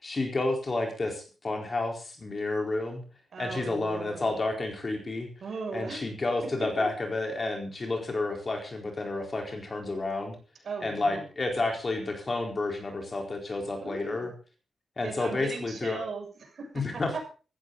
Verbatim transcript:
she goes to, like, this funhouse mirror room, and she's Oh, alone, and it's all no. dark and creepy, Oh. and she goes to the back of it, and she looks at her reflection, but then her reflection turns around, Oh, and, like, no. it's actually the clone version of herself that shows up Ooh. later, and If so, I'm getting basically throughout chills.